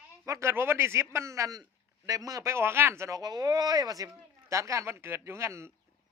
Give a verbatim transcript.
วันเกิดผมวันที่สิบมันนั่นได้มือไปออกงานสะดอกว่าโอ้ยว่าสิจัดงานวันเกิดอยู่งั้น